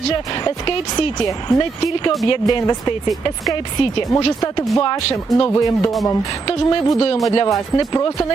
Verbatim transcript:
Адже Escape City – не тільки об'єкт для інвестицій. Escape City може стати вашим новим домом. Тож ми будуємо для вас не просто